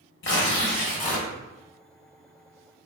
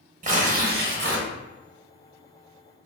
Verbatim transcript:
(no speech)